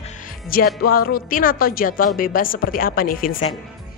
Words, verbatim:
Jadwal rutin atau jadwal bebas seperti apa nih Vincent?